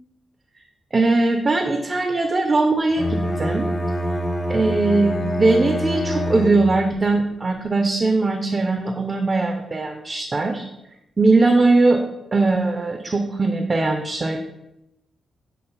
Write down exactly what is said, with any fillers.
Eee, ben İtalya'da Roma'ya gittim. Eee, Venedik'i çok övüyorlar. Giden arkadaşlarım var çevremde. Onlar bayağı beğenmişler. Milano'yu eee, çok hani beğenmişler.